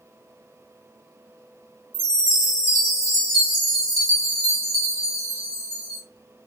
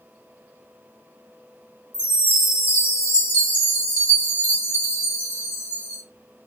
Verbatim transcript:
(no speech)